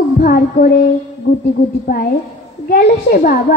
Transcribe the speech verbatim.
ভার করে গুটি গুটি পায়ে গেল সে বাবা